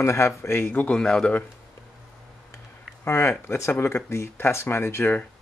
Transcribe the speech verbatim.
I'm gonna have a Google now though. Alright, let's have a look at the task manager